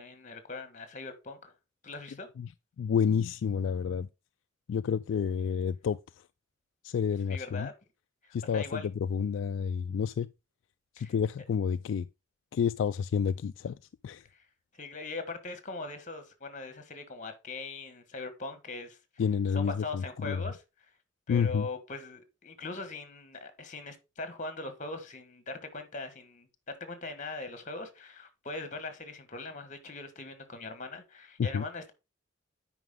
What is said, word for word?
También me recuerdan a Cyberpunk. ¿Tú lo has visto? Buenísimo, la verdad. Yo creo que top serie de Sí, animación. ¿verdad? Sí O está sea, bastante igual, profunda y no sé, sí te deja eh, como de que, ¿qué estamos haciendo aquí, sabes? sí, claro, y aparte es como de esos, bueno, de esa serie como Arcane, Cyberpunk, que es, Tienen el son mismo basados en sentido. juegos, Ujú. pero pues incluso sin, sin estar jugando los juegos, sin darte cuenta, sin darte cuenta de nada de los juegos, puedes ver la serie sin problemas. De hecho, yo lo estoy viendo con mi hermana, y a mi Ujú. hermana